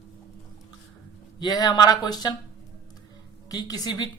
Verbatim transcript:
यह है हमारा क्वेश्चन कि किसी भी